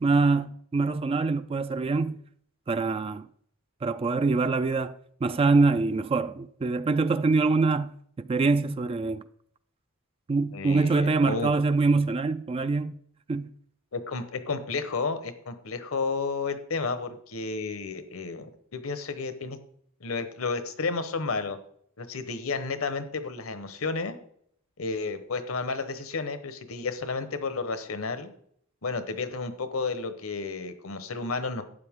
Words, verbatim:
más, más razonable nos puede hacer bien para, para poder llevar la vida más sana y mejor. De repente tú has tenido alguna experiencia sobre un, un hecho que te haya Eh, marcado de uh, ser muy emocional con alguien. es, com- es complejo, es complejo el tema porque eh, yo pienso que tienes, lo ex- los extremos son malos. Entonces, si te guías netamente por las emociones, eh, puedes tomar malas decisiones, pero si te guías solamente por lo racional, bueno, te pierdes un poco de lo que como ser humano nos